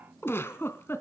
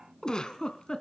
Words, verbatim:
(no speech)